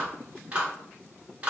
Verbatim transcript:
(no speech)